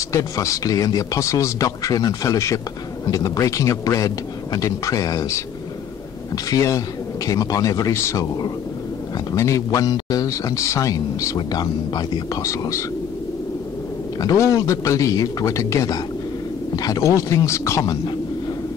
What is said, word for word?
steadfastly in the apostles' doctrine and fellowship, and in the breaking of bread, and in prayers. And fear came upon every soul, and many wonders and signs were done by the apostles. And all that believed were together, and had all things common,